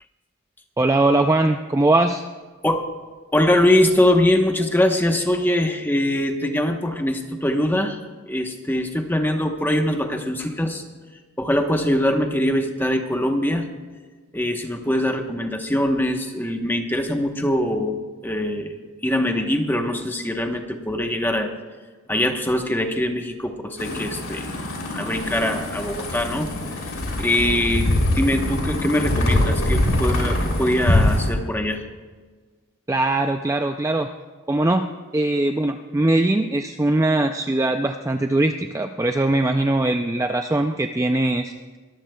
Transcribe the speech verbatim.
Hola, hola Juan, ¿cómo vas? Ho- Hola Luis, ¿todo bien? Muchas gracias. Oye, eh, te llamé porque necesito tu ayuda. Este, estoy planeando por ahí unas vacacioncitas. Ojalá puedas ayudarme. Quería visitar eh, Colombia. Eh, si me puedes dar recomendaciones. El- me interesa mucho eh, ir a Medellín, pero no sé si realmente podré llegar a- allá. Tú sabes que de aquí de México, pues hay que este, a brincar a, a Bogotá, ¿no? Eh, dime, ¿tú qué, qué me recomiendas? ¿Qué, qué pod- qué podía hacer por allá? Claro, claro, claro, ¿cómo no? Eh, bueno, Medellín es una ciudad bastante turística, por eso me imagino el- la razón que tienes